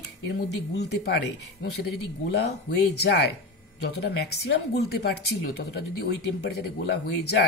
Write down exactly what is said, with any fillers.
এর মধ্যে গুলতে পারে এবং সেটা যদি গোলা হয়ে যায়, যতটা ম্যাক্সিমাম গুলতে পারছিল ততটা যদি ওই টেম্পারেচারে গোলা হয়ে যায়